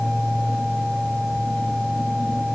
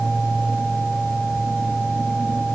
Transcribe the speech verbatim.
(no speech)